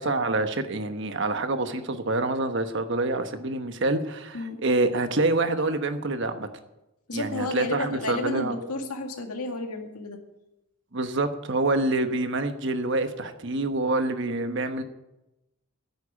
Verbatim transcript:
مثلًا على شر يعني على حاجة بسيطة صغيرة مثلًا زي صيدلية على سبيل المثال، إمم. آآ هتلاقي واحد هو اللي بيعمل كل ده عامةً، بالضبط، يعني هو هتلاقي غالبًا صاحب غالبًا الصيدلية الدكتور صاحب الصيدلية هو اللي بيعمل كل ده. بالضبط، هو اللي بيmanage اللي واقف تحتيه، وهو اللي بي بيعمل